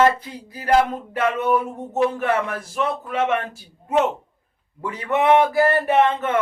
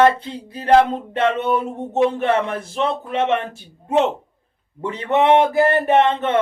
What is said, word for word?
akijjira mu ddala olubugo ng'amaze okulaba nti ddwo buli boogenda nga